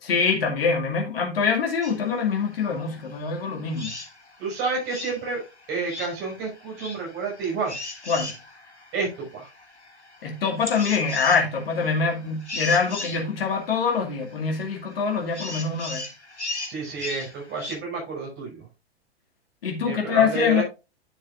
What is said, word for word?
Sí, también. A mí me, todavía me sigue gustando el mismo estilo de música, todavía oigo lo mismo. Tú sabes que siempre, eh, canción que escucho me recuerda a ti, Juan. ¿Cuál? Estopa. Estopa también. Ah, Estopa también me, era algo que yo escuchaba todos los días. Ponía ese disco todos los días por lo menos una vez. Sí, sí, Estopa siempre me acuerdo tuyo. ¿Y tú siempre qué estás haciendo?